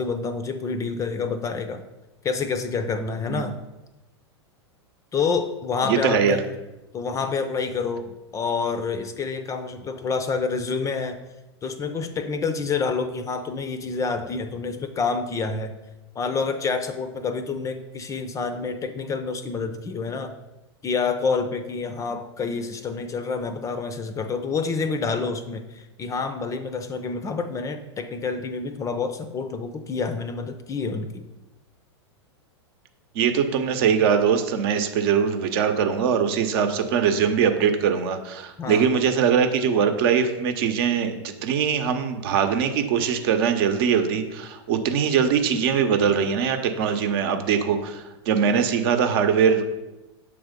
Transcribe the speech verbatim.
बंदा मुझे पूरी डील करेगा, बताएगा कैसे कैसे क्या करना है ना। तो वहां ये पे तो आप है यार। तो वहां पे अप्लाई करो। और इसके लिए काम कर सकते हो, थोड़ा सा अगर रिज्यूमे है तो उसमें कुछ टेक्निकल चीजें डालो कि हाँ तुम्हें ये चीजें आती हैं, तुमने इसमें काम किया है। मान लो अगर चैट सपोर्ट में कभी तुमने किसी इंसान में टेक्निकल में उसकी मदद की हो, है ना, कि यार कॉल पे कि हाँ आपका ये सिस्टम नहीं चल रहा, मैं बता रहा हूँ ऐसे ऐसे करता हूँ, तो वो चीजें भी डालो उसमें कि हाँ भले ही मैं कस्टमर केयर में था बट मैंने टेक्निकलिटी में भी थोड़ा बहुत सपोर्ट लोगों को किया है, मैंने मदद की है उनकी। ये तो तुमने सही कहा दोस्त, मैं इस पे जरूर विचार करूंगा और उसी हिसाब से अपना रिज्यूम भी अपडेट करूंगा। लेकिन हाँ। मुझे ऐसा लग रहा है कि जो वर्क लाइफ में चीज़ें जितनी हम भागने की कोशिश कर रहे हैं जल्दी जल्दी, उतनी ही जल्दी चीज़ें भी बदल रही हैं ना यार टेक्नोलॉजी में। अब देखो, जब मैंने सीखा था हार्डवेयर